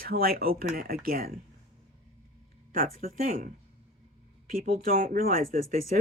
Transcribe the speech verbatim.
till I open it again. That's the thing. People don't realize this. They say,